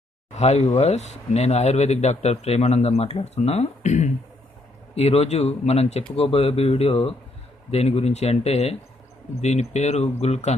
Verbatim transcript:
Hi viewers, నేను ayurvedic doctor Premanandam మాట్లాడుతున్నా. ఈరోజు మనం చెప్పుకోబోయే వీడియో దేని గురించి అంటే, దీని పేరు గుల్కన్.